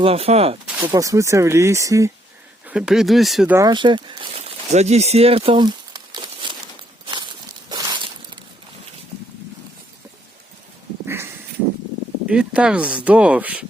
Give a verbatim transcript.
Лафа, попасуться в лісі, прийду сюди ще за десертом. І так вздовж.